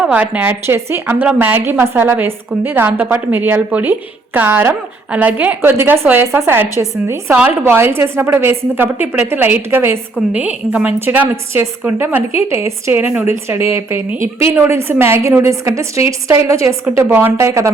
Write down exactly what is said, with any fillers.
వాటిని యాడ్ చేసి అందులో మ్యాగీ మసాలా వేసుకుంది, దాంతోపాటు మిరియాల పొడి, కారం, అలాగే కొద్దిగా సోయా సాస్ యాడ్ చేసింది. సాల్ట్ బాయిల్ చేసినప్పుడు వేసింది కాబట్టి ఇప్పుడైతే లైట్ గా వేసుకుంది. ఇంకా మంచిగా మిక్స్ చేసుకుంటే మనకి టేస్టీ అయిన నూడిల్స్ రెడీ అయిపోయినాయి. ఇప్పీ నూడిల్స్ మ్యాగీ నూడిల్స్ కంటే స్ట్రీట్ స్టైల్లో చేసుకుంటే బాగుంటాయి కదా.